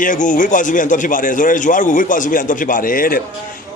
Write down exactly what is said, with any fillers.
ရေကိုဝိတ်ကွာစုပြန်တော့ဖြစ်ပါတယ်ဆိုတော့ဂျွားကိုဝိတ်ကွာစုပြန်တော့ဖြစ်ပါတယ်တဲ့